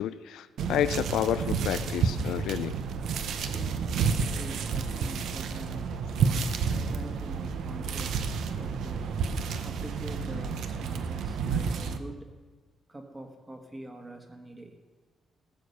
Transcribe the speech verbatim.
good. Uh, it's a powerful practice, uh, really. Mm, important. Uh, try to not conflict, uh, appreciate the small things like a good cup of coffee or a sunny day.